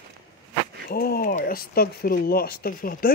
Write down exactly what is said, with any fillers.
Oh, astaghfirullah, astaghfirullah.